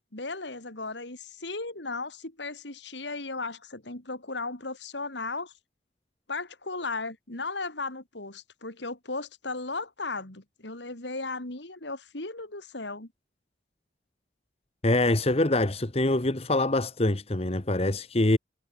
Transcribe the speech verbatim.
Beleza, agora, e se não, se persistir, aí eu acho que você tem que procurar um profissional particular, não levar no posto, porque o posto tá lotado. Eu levei a minha, meu filho do céu. É, isso é verdade. Isso eu tenho ouvido falar bastante também, né? Parece que